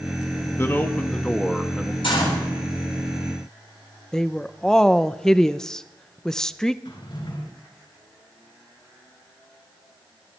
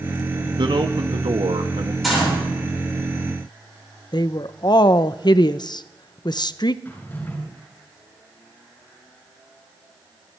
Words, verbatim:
Then opened the door and entered. They were all hideous, with streaked